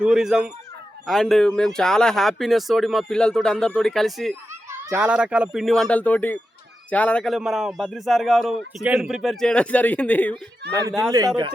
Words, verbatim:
Tourism and మేము చాలా happiness తోటి మా పిల్లలతోటి అందరితోటి కలిసి చాలా రకాల పిండి వంటలతోటి చాలా రకాల మన బద్రి సార్ గారు చికెన్ ప్రిపేర్ చేయడం జరిగింది.